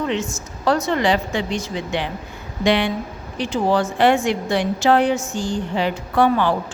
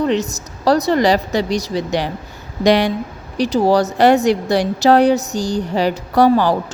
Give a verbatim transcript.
Tourists also left the beach with them. Then it was as if the entire sea had come out